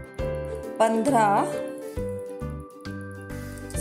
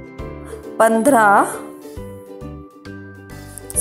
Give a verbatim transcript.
पंद्रह,